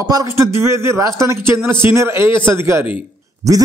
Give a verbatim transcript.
గోపాలకృష్ణ ద్వివేది రాష్ట్రానికి చెందిన senior IAS అధికారి.